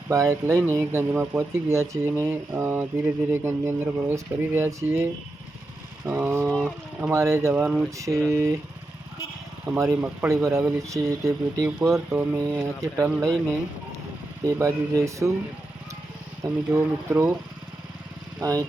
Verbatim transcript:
Bike લઈને ગંજમાં પહોંચી ગયા છીએ અને ધીરે ધીરે ગંજની અંદર પ્રવેશ કરી રહ્યા છીએ. અમારે જવાનું છે અમારી મગફળી પર આવેલી છે તે પેટી ઉપર, તો અમે અહીંથી ટર્ન લઈને તે બાજુ જઈશું. તમે જુઓ મિત્રો, અહીં